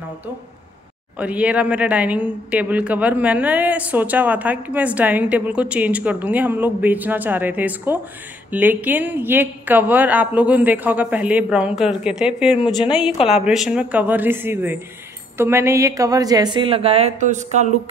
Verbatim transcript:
हो तो। और ये रहा मेरा डाइनिंग टेबल कवर। मैंने सोचा हुआ था कि मैं इस डाइनिंग टेबल को चेंज कर दूंगी, हम लोग बेचना चाह रहे थे इसको, लेकिन ये कवर आप लोगों ने देखा होगा पहले ब्राउन कलर के थे, फिर मुझे ना ये कोलैबोरेशन में कवर रिसीव हुए, तो मैंने ये कवर जैसे ही लगाया तो इसका लुक